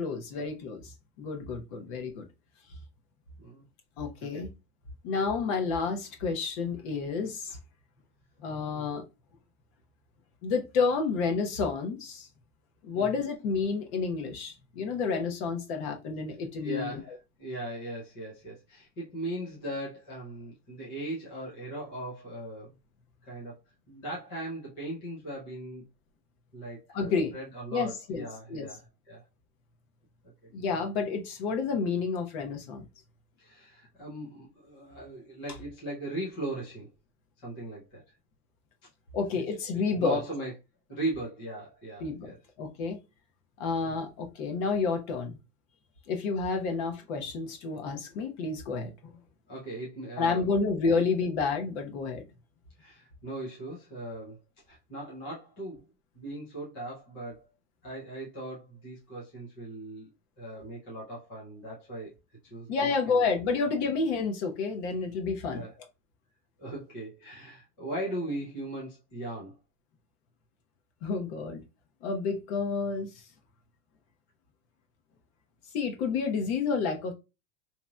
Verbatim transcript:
Close, very close. Good, good, good. Very good. Okay. Now, my last question is uh, the term Renaissance, what does it mean in English? You know, the Renaissance that happened in Yeah, Italy. uh, yeah, yes, yes, yes. It means that um, the age or era of uh, kind of that time the paintings were being like uh, Agree. spread a lot. Yes, yes, Yeah, yeah, yes. yeah. Okay. Yeah, but it's what is the meaning of Renaissance? Um, uh, like it's like a reflourishing, something like that. Okay, Which it's it also rebirth. may rebirth. Yeah, yeah, yes. Rebirth. Okay. Uh, okay, now your turn. If you have enough questions to ask me, please go ahead. Okay, it And I'm uh, going to really be bad, but go ahead. no issues. Um, not not to being so tough, but I I thought these questions will uh, make a lot of fun. That's why I choose Yeah, these yeah, go kind of. ahead. But you have to give me hints, okay? Then it'll be fun. Okay, why do we humans yawn? Oh God. Uh, because see, it could be a disease or lack of